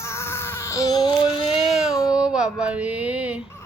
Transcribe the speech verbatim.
ওলে ও বাবা রে।